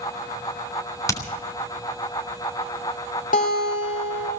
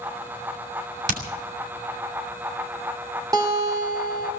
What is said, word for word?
(no speech)